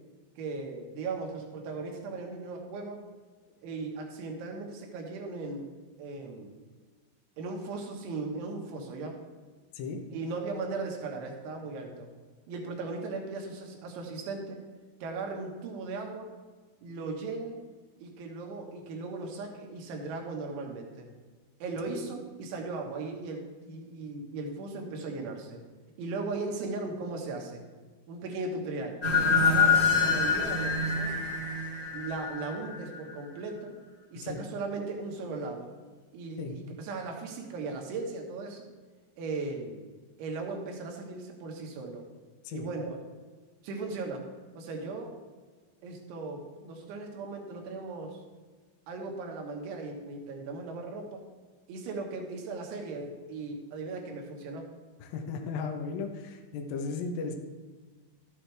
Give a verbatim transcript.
que, digamos, los protagonistas estaban en una cueva y accidentalmente se cayeron en, en, en un foso, sin, en un foso, ¿ya? Sí. Y no había manera de escalar, estaba muy alto. Y el protagonista le pide a su, a su asistente que agarre un tubo de agua, lo llene y que luego, y que luego lo saque y saldrá agua normalmente. Él lo hizo y salió agua y, y, el, y, y, y el foso empezó a llenarse. Y luego ahí enseñaron cómo se hace. Un pequeño tutorial. La, la hundes por completo y sacas solamente un solo lado. Y, sí. y que pasas a la física y a la ciencia, todo eso, eh, el agua empezará a salirse por sí solo. Sí. Y bueno, sí funciona. O sea, yo, esto, nosotros en este momento no tenemos algo para la manguera y intentamos lavar ropa. Hice lo que hizo la serie y adivina que me funcionó. Ah, bueno, entonces es interesante.